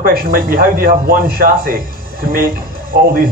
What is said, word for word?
The question might be, how do you have one chassis to make all these